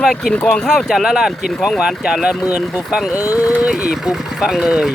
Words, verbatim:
ว่ากินกองข้าวจานละล้านกินของหวานจานละหมื่นผู้ฟังเอ้ยผู้ฟังเอ้ย